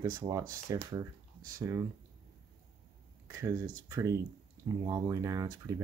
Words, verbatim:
this a lot stiffer soon because it's pretty wobbly now. It's pretty bad.